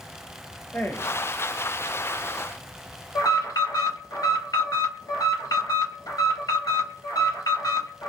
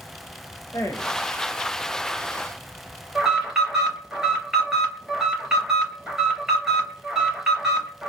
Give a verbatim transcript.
Hey.